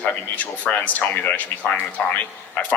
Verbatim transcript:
Having mutual friends tell me that I should be climbing with Tommy. I